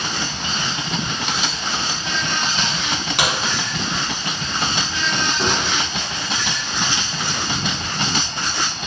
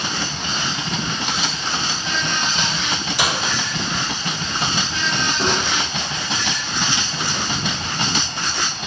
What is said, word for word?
(no speech)